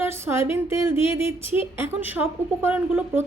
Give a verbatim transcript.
আর soybean তেল দিয়ে দিচ্ছি। এখন সব উপকরণগুলো